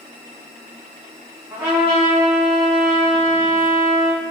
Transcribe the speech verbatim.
(no speech)